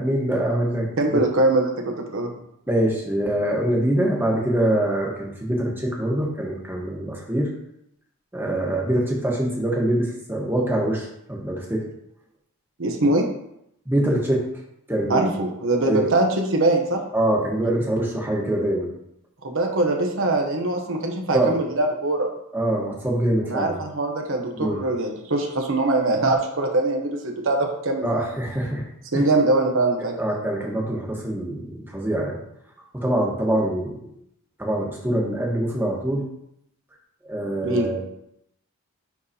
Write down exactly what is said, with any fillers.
مين بقى مثلا كان كان بالقائمة اللي انت كنت بتقولها؟ ماشي، آه، قلنا دينا. بعد كده كان في بيتر تشيك برضه، كان كان من الاساطير. آه، بيتر تشيك بتاع تشيلسي اللي هو كان بيلبس واقي على وشه لو تفتكر. اسمه ايه؟ بيتر تشيك كان عارفه ده ب- بتاع تشيلسي باين صح؟ اه كان بيبقى لابس على وشه حاجه كده دايما. خد بالك هو لابسها لانه اصلا ما كانش ينفع اه يكمل لعب كورة. اه مصاب جامد انا عارف فعلا. الحوار ده، كان الدكتور مم. الدكتور شخصه ان هو ما يلعبش كورة تانية يلبس البتاع ده ويكمل. اه بس كان جامد قوي، انا فعلا فاكر اه ده. كان كان برضه من الحراس الفظيعه يعني. وطبعا طبعا طبعا الاسطوره اللي قبل موسم على طول. مين؟ آه